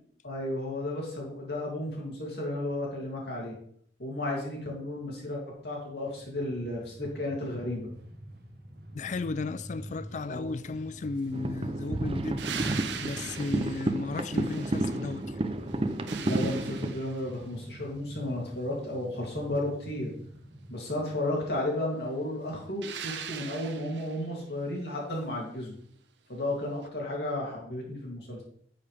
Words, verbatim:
ايوه هو ده، بس أبو ده ابوهم في المسلسل اللي انا بقى بكلمك عليه. وهم عايزين يكملوا المسيره بتاعته بقى في صيد ال... في صيد الكائنات الغريبه. ده حلو ده، انا اصلا اتفرجت على اول كام موسم من ذا ووكينج ديد، بس ما اعرفش ان في المسلسل دوت يعني. لا لا، المسلسل ده خمستاشر موسم انا اتفرجت، او خلصان بقاله كتير. بس انا اتفرجت عليه بقى من اوله لاخره، شفته من اول ما هم وهم صغيرين لحد ما عجزوا. فده كان اكتر حاجه حببتني في المسلسل.